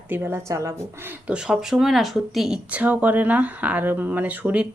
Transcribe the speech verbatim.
রাত্রিবেলা চালাবো। তো সব সময় না সত্যি ইচ্ছাও করে না, আর মানে শরীর